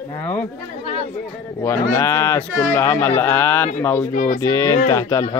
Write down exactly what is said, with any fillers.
والناس كلهم الآن موجودين تحت الحكم.